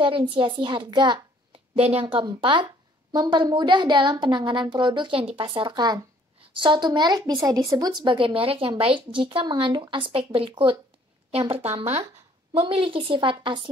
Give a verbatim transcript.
diferensiasi harga. Dan yang keempat, mempermudah dalam penanganan produk yang dipasarkan. Suatu merek bisa disebut sebagai merek yang baik jika mengandung aspek berikut. Yang pertama, memiliki sifat asli